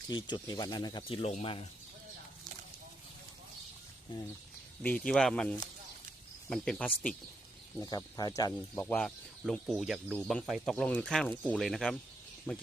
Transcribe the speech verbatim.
ที่จุดในวันนั้นนะครับที่ลงมาดีที่ว่ามันมันเป็นพลาสติกนะครับพระอาจารย์บอกว่าหลวงปู่อยากดูบั้งไฟตกลงข้างหลวงปู่เลยนะครับ